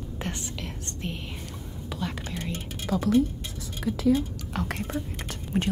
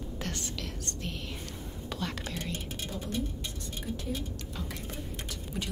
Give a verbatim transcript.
This is the blackberry bubbly. Is this good to you? Okay, perfect. Would you